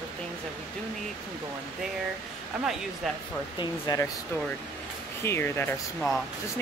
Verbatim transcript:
For things that we do need can go in there. I might use that for things that are stored here that are small. Just